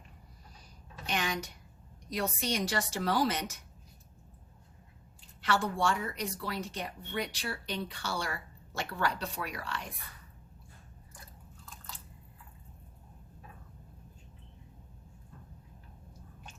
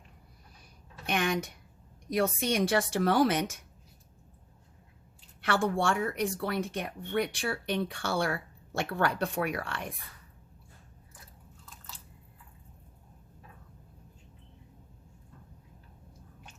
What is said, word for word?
And you'll see in just a moment how the water is going to get richer in color, like right before your eyes.